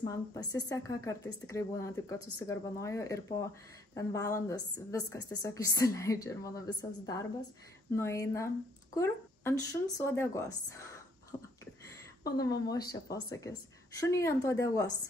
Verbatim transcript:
Man pasiseka, kartais tikrai būna taip, kad susigarbanoju ir po ten valandas viskas tiesiog išsileidžia ir mano visas darbas nueina kur? Ant šuns uodegos. Mano mamos čia posakis. Šuniui ant uodegos.